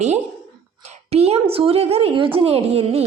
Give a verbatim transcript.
P M Surya Ghar ಯೋಜನೆಯಡಿಯಲ್ಲಿ